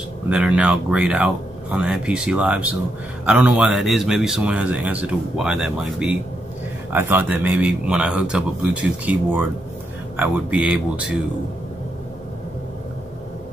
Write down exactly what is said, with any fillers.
that are now grayed out on the N P C Live. So I don't know why that is. Maybe someone has an answer to why that might be. I thought that maybe when I hooked up a Bluetooth keyboard, I would be able to